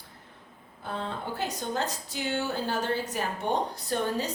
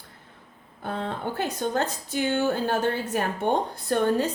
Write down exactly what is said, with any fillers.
Uh, okay, so let's do another example. So in this